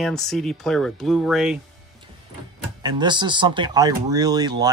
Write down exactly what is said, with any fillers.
and C D player with Blu-ray. And this is something I really like.